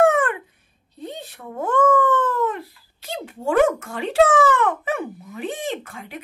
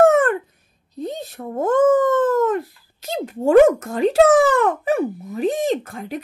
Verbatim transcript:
এই সবাস, কি বড় গাড়িটা! মারি গাড়িটা